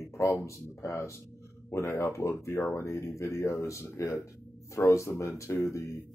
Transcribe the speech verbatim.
problems in the past when I upload V R one eighty videos. It throws them into the